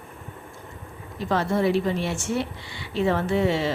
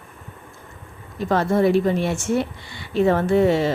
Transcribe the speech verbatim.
இப்போ அதுவும் ரெடி பண்ணியாச்சு. இதை வந்து